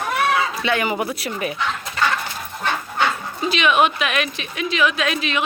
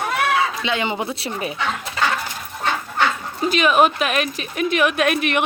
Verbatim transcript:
Layo mo ba ito chimbe? Hindi o ta, hindi o ta, hindi